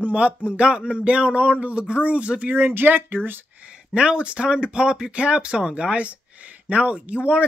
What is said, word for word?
them up and gotten them down onto the grooves of your injectors. Now it's time to pop your caps on, guys. Now, you want to